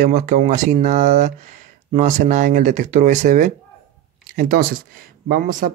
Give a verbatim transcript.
Vemos que aún así nada, no hace nada en el detector U S B. Entonces vamos a